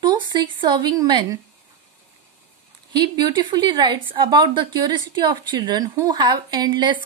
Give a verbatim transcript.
to six serving men. He beautifully writes about the curiosity of children who have endless